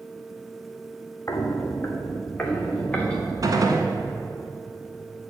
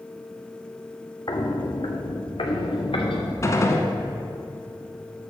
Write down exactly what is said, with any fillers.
(no speech)